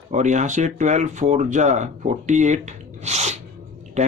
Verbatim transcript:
और यहाँ से ट्वेल्व फोर जा फोर्टी एट